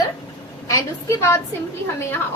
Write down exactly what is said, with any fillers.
and उसके बाद simply हमें यहाँ